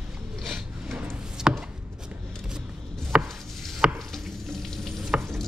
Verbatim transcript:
(no speech)